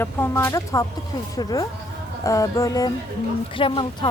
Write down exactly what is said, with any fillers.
Japonlarda tatlı kültürü böyle kremalı tatlı